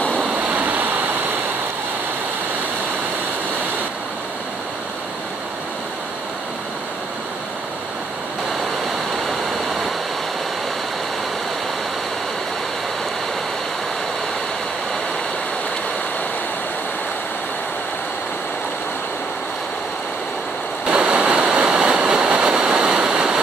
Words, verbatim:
(no speech)